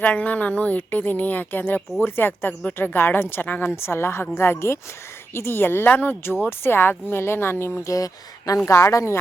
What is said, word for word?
ಗಳನ್ನ ನಾನು ಇಟ್ಟಿದ್ದೀನಿ, ಯಾಕೆಂದರೆ ಪೂರ್ತಿಯಾಗಿ ತೆಗೆದ್ಬಿಟ್ರೆ ಗಾರ್ಡನ್ ಚೆನ್ನಾಗಿ ಅನಿಸಲ್ಲ. ಹಾಗಾಗಿ ಇದು ಎಲ್ಲನೂ ಜೋಡಿಸಿ ಆದಮೇಲೆ ನಾನು ನಿಮಗೆ ನನ್ನ ಗಾರ್ಡನ್